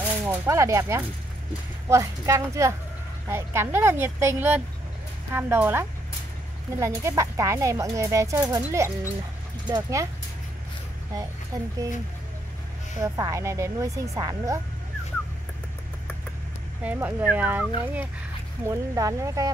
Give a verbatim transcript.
Ngồi quá là đẹp nhá. Ui, căng chưa? Đấy, cắn rất là nhiệt tình luôn, ham đồ lắm. Nên là những cái bạn cái này mọi người về chơi huấn luyện được nhá. Đấy, thân kinh vừa phải này để nuôi sinh sản nữa. Đấy, mọi người nhớ nha, muốn đón các em